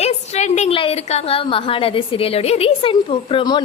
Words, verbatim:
is ட்ரெண்டிங்ல இருக்காங்க Mahanadi சீரியலோட recent promo